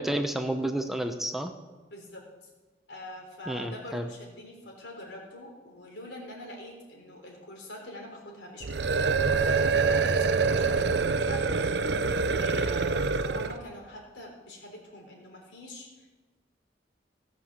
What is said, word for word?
تاني بيسموه بزنس اناليست صح؟ بالظبط. آه فده امم برضو حلو. شدني في فترة جربته، ولولا ان انا لقيت انه الكورسات اللي انا باخدها مش مجابة بالنسبة للناس اللي شغالين فيها، آه وهم كانوا حتى بشهادتهم انه مفيش